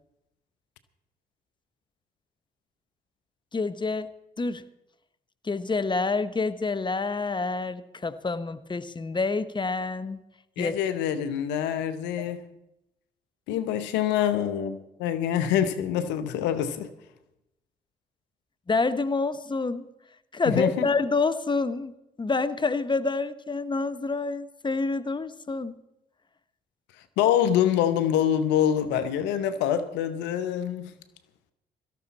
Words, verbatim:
Gece dur. Geceler geceler kafamın peşindeyken yat. Gecelerin derdi bir başıma geldi. Nasıldı orası? Derdim olsun, kadehler dolsun. Ben kaybederken Azrail seyre dursun. Doldum doldum doldum doldum her gelene patladım.